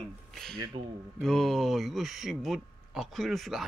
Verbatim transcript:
얘도 야 이거 씨 뭐 아쿠일루스가